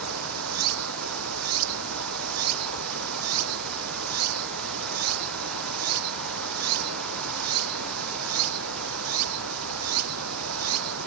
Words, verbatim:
(no speech)